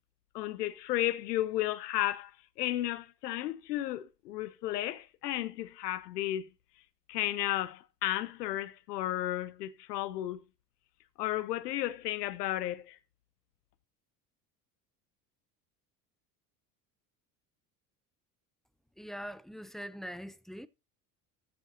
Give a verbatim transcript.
On the trip you will have enough time to reflect and to have these kind of answers for the troubles. Or what do you think about it? Yeah, you said nicely.